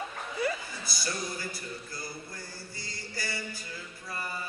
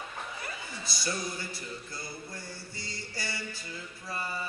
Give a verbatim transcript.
So they took away the Enterprise.